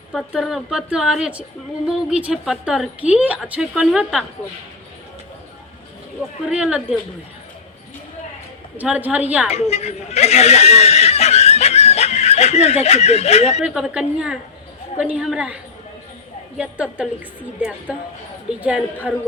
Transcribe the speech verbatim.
पत्तर पत्तर मौगी छे पत्तर की अच्छे कन्या ताको ओकरे ल देबे झरझरिया मौगी झरझरिया ओकरे जाय के देबे ओकरे कहबे कन्या कनी हमरा या तो तलिक सी दे तो डिजाइन फरुआ